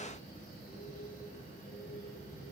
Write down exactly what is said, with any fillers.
(no speech)